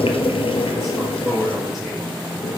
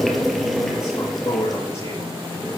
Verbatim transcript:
It's not forward on the table.